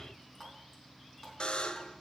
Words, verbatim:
(no speech)